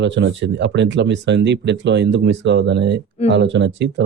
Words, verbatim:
ఆలోచన వచ్చింది. అప్పుడు ఎంతలో మిస్ అయింది, ఇప్పుడు ఎట్లా ఎందుకు మిస్ కావద్దు అనే ఆలోచన వచ్చి